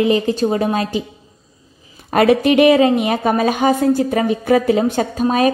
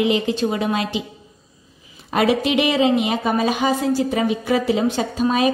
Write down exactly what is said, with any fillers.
ിലേക്ക് ചുവടുമാറ്റി. അടുത്തിടെ ഇറങ്ങിയ കമലഹാസൻ ചിത്രം വിക്രത്തിലും ശക്തമായ